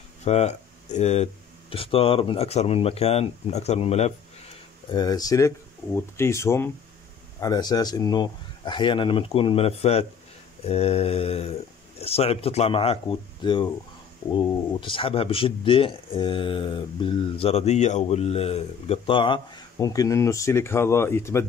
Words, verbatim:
فتختار من أكثر من مكان، من أكثر من ملف سلك، وتقيسهم على أساس إنه أحيانا لما تكون الملفات صعب تطلع معاك وتسحبها بشدة بالزردية أو بالقطاعة، ممكن إنه السلك هذا يتمد